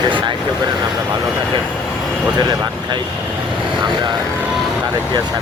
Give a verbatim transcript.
সাহায্য করেন, আমরা ভালো থাকেন, হোটেলে ভাত খাই, আমরা তারেক জিয়ার